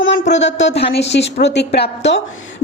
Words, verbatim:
প্রদত্ত ধানের শীষ প্রতীক প্রাপ্ত